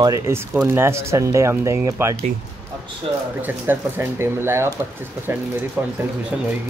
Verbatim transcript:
और इसको next Sunday हम देंगे पार्टी। अच्छा, पचहत्तर परसेंट मिलाएगा, पच्चीस परसेंट मेरी कंट्रीब्यूशन होगी।